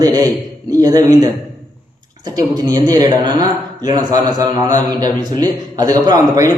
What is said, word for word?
டேய் நீ எதை வீந்த சட்டையை பிடிச்சி நீ எந்த ஏரியாடானா இல்லைண்ணா சார்ண்ணா சார் நான் தான் வீண்டேன் அப்படின்னு சொல்லி அதுக்கப்புறம் அந்த பையனை